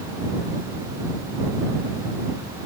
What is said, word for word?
(no speech)